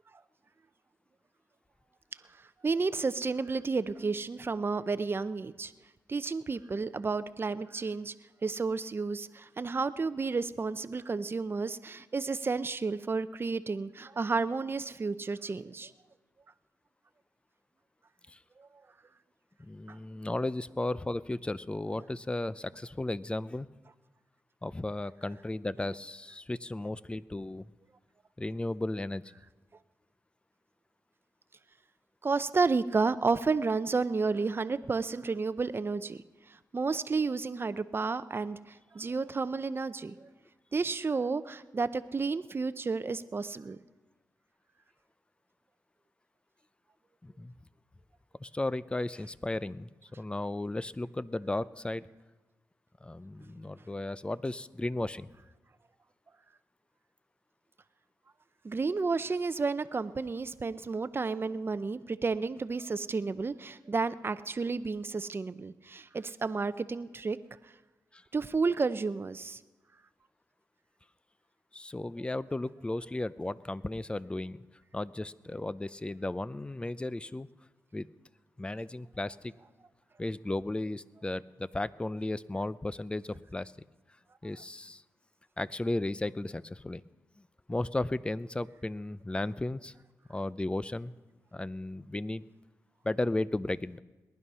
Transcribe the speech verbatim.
We need sustainability education from a very young age, teaching people about climate change, resource use, and how to be responsible consumers is essential for creating a harmonious future change. Mm, knowledge is power for the future. So, what is a successful example of a country that has switched mostly to renewable energy? Costa Rica often runs on nearly one hundred percent renewable energy, mostly using hydropower and geothermal energy. They show that a clean future is possible. Costa Rica is inspiring. So now let's look at the dark side. Um, not do I ask what is greenwashing? Greenwashing is when a company spends more time and money pretending to be sustainable than actually being sustainable. It's a marketing trick to fool consumers. So we have to look closely at what companies are doing, not just uh, what they say. The one major issue with managing plastic waste globally is that the fact only a small percentage of plastic is actually recycled successfully. Most of it ends up in landfills or the ocean, and we need better way to break it down.